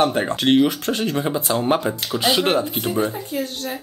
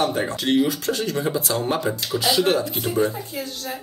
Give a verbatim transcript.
tamtego. Czyli już przeszliśmy chyba całą mapę, tylko trzy dodatki tu były. Tak jest, że